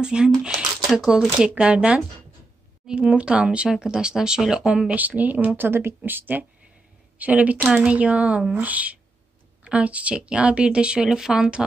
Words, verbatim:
Yani kakaolu keklerden yumurta almış arkadaşlar. Şöyle on beşli yumurta da bitmişti. Şöyle bir tane yağ almış. Ayçiçek yağı. Bir de şöyle Fanta